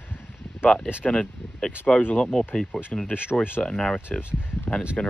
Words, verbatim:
but it's going to expose a lot more people, it's going to destroy certain narratives, and it's going to